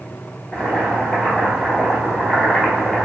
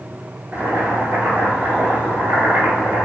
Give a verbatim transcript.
(no speech)